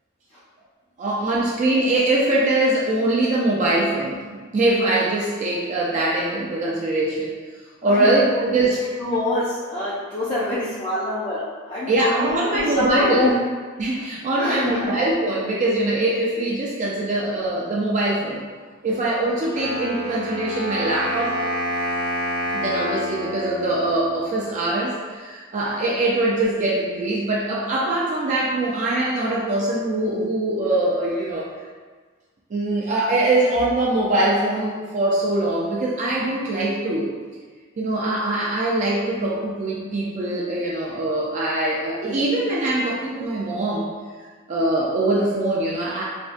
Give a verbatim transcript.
Uh, on screen, i- if it is only the mobile phone, if I just take uh, that into consideration, or I else know it is, it was uh, those are very small number. I'm yeah, on on my talking mobile. somebody. On my mobile phone, because you know i- if we just consider uh, the mobile phone, if I also take into consideration my laptop, then obviously because of the uh, office hours, uh, it, it would just get increased. But a- apart from that, no, I am not a person who who uh, you know mm, uh, is on the mobile phone for so long, because I don't like to, you know, i i, I like to talk to pe- people, uh, you know uh, I uh, even when I'm talking to my mom uh, over the phone, you know, I,